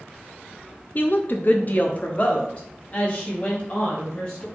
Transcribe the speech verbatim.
He looked a good deal provoked, as she went on with her story.